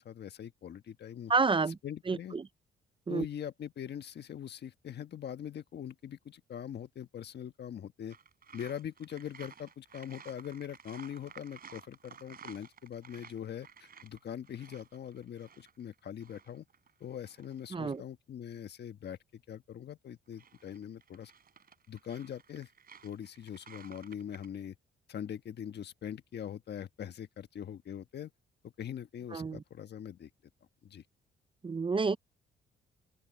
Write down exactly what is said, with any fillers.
साथ वैसा ही quality time हाँ, स्पेंड करें। बिल्कुल। तो हुँ, ये अपने पेरेंट्स से से वो सीखते हैं, तो बाद में देखो उनके भी कुछ काम होते हैं, पर्सनल काम होते हैं। मेरा भी कुछ अगर घर का कुछ काम होता है, अगर मेरा काम नहीं होता, मैं प्रेफ़र करता हूँ कि लंच के बाद मैं जो है दुकान पे ही जाता हूँ। अगर मेरा कुछ मैं खाली बैठा हूँ, तो ऐसे में मैं हाँ, सोचता हूँ कि मैं ऐसे बैठ के क्या करूँगा, तो इतने टाइम में मैं थोड़ा-सा दुकान जाके थोड़ी-सी जो सुबह मॉर्निंग में हमने संडे के दिन जो स्पेंड किया होता है, पैसे खर्चे हो गए होते हैं, तो कहीं न कहीं उसका हाँ। थोड़ा-सा मैं देख लेता हूँ। जी। नहीं